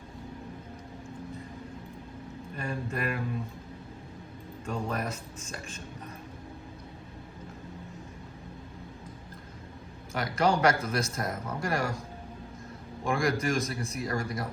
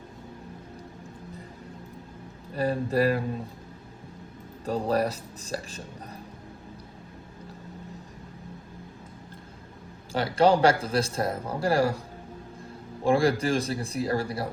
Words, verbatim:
And then the last section. All right, going back to this tab, I'm gonna, what I'm gonna do is so you can see everything else.